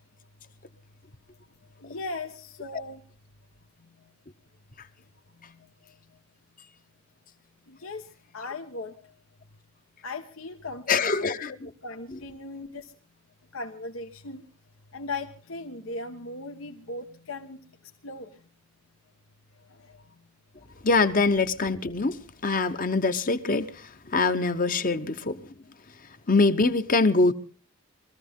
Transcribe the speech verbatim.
Yes, so yes, I would. I feel comfortable continuing this conversation, and I think there are more we both can explore. Yeah, then let's continue. I have another secret I have never shared before. Maybe we can go